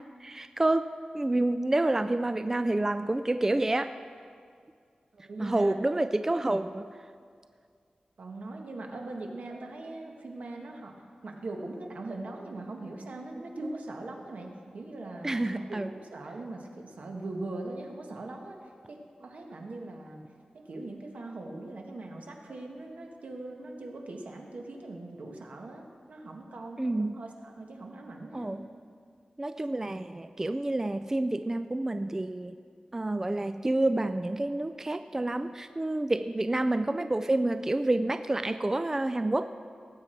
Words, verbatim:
Có ừm, nếu mà làm phim ma Việt Nam thì làm cũng kiểu, kiểu vậy á. Mà Ừ, hù, đúng là chỉ có hù. còn còn nói nhưng mà ở bên Việt Nam tao thấy á, phim ma nó họ mặc dù cũng cái tạo hình đó nhưng mà không hiểu sao nó nó chưa có sợ lắm các mày, kiểu như là mặc dù Ừ, cũng sợ nhưng mà sợ vừa vừa thôi chứ không có sợ lắm á. Cái tao thấy làm như là cái kiểu những cái pha hồ với lại cái màu sắc phim nó nó chưa nó chưa có kỹ xảo, nó chưa khiến cho mình đủ sợ á, nó không câu nó cũng ừm, hơi sợ thôi chứ không ám ảnh nha. ồ. Nói chung là kiểu như là phim Việt Nam của mình thì ờ, gọi là chưa bằng những cái nước khác cho lắm. Ừm, Việt Việt Nam mình có mấy bộ phim mà kiểu remake lại của ờ, Hàn Quốc.